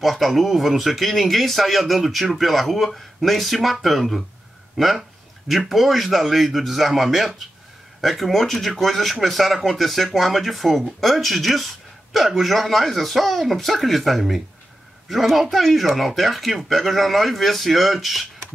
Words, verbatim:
porta-luva, não sei o que, e ninguém saía dando tiro pela rua, nem se matando, né? Depois da lei do desarmamento, é que um monte de coisas começaram a acontecer com arma de fogo. Antes disso, pega os jornais, é só, não precisa acreditar em mim. O jornal tá aí, o jornal tem arquivo, pega o jornal e vê se antes